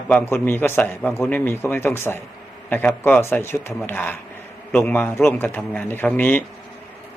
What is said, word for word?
บางคนมีก็ใส่บางคนไม่มีก็ไม่ต้องใส่นะครับก็ใส่ชุดธรรมดาลงมาร่วมกันทำงานในครั้งนี้